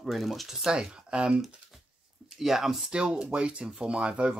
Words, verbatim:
really much to say. Um, yeah, I'm still waiting for my Vova